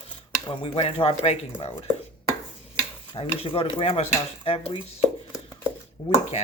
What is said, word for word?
when we went into our baking mode. I used to go to Grandma's house every weekend.